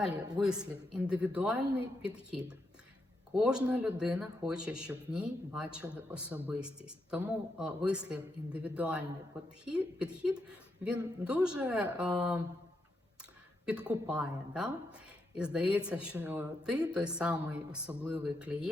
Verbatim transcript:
Далі вислів індивідуальний підхід. Кожна людина хоче, щоб в ній бачили особистість. Тому вислів індивідуальний підхід, він дуже е, підкупає. Да? І здається, що ти той самий особливий клієнт,